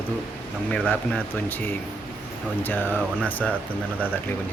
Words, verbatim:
नम्गे दापिन तोंची ಒಂಜ ಒನಸ ಅತ್ತಂದನ ದಾದ ಅಕ್ಲೆ